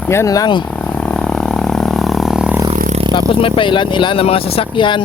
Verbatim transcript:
Yan lang. Tapos may pailan-ilan ng mga sasakyan.